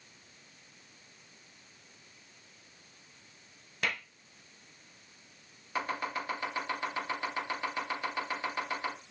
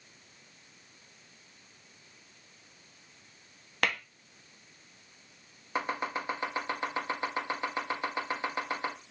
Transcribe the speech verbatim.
(no speech)